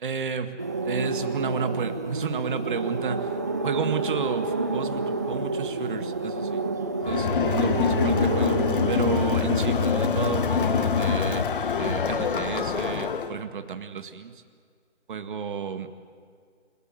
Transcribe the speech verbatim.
Eh, es una buena, pue- es una buena pregunta. Juego mucho, juegos mucho- juego muchos shooters, eso sí. Es lo principal que juego. Pero en sí juego de todo, juego de eh, R T S, por ejemplo, también los Sims. Juego.